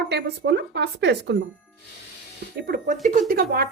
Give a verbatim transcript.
Table spoon పసుపు వేసుకుందాం. ఇప్పుడు కొద్ది కొద్దిగా వాటర్